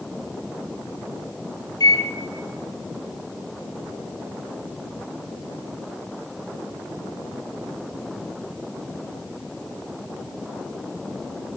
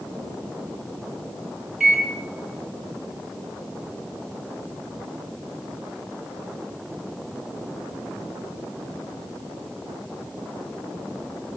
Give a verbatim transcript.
(no speech)